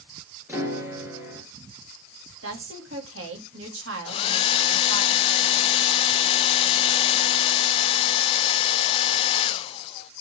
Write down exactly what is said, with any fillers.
Thus in croquet, no child may